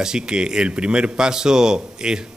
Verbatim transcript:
Así que el primer paso es